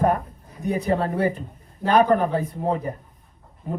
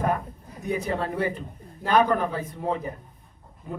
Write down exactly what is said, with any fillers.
ndiye chairman wetu na hapa na vice moja.